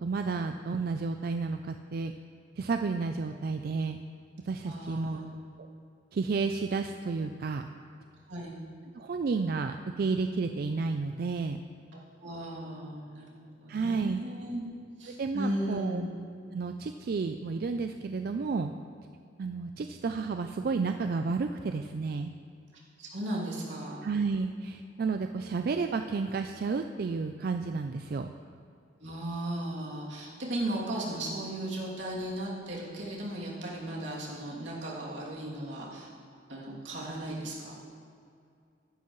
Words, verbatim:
とまだどんな状態なのかって手探りな状態で、私たちもあ疲弊しだすというか、あ、はい。本人が受け入れきれていないので、ああ、なるほどはい。ね。それで、うまあ、こう、ん。あの、父もいるんですけれども、あの、父と母はすごい仲が悪くてですね、そうなんですか。はい。なので、こう、喋れば喧嘩しちゃうっていう感じなんですよ。ああ、でも今お母様そういう状態になってるけれども、やっぱりまだその仲が悪いのは、あの、変わらないですか？